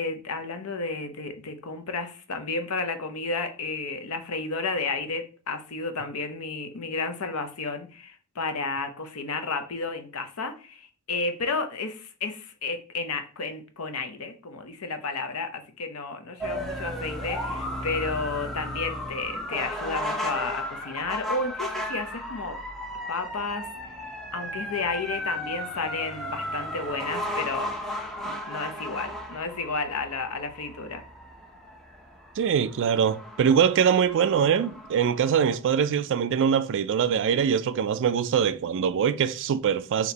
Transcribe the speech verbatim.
Eh, hablando de, de- de compras también para la comida, eh, la freidora de aire ha sido también mi, mi gran salvación para cocinar rápido en casa. Eh, pero es, es eh, en a- en- con aire, como dice la palabra, así que no, no lleva mucho aceite, pero también te, te ayuda mucho a, a cocinar. O incluso si haces como papas, aunque es de aire, también salen bastante buenas, pero no es igual, no es igual a la, a la fritura. Sí, claro, pero igual queda muy bueno, ¿eh? En casa de mis padres ellos también tienen una freidora de aire y es lo que más me gusta de cuando voy, que es súper fácil.